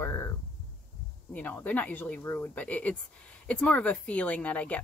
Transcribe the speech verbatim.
or, you know, they're not usually rude, but it, it's, it's more of a feeling that I get